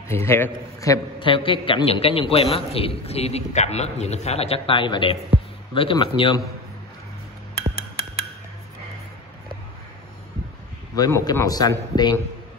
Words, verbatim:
Thì theo theo, theo cái cảm nhận cá nhân của em á, thì khi đi cầm á nhìn nó khá là chắc tay và đẹp với cái mặt nhôm, với một cái màu xanh đen